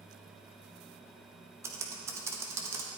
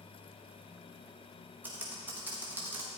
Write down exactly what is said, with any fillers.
(no speech)